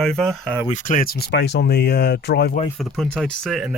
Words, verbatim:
over. Uh, we've cleared some space on the uh, driveway for the Punto to sit, and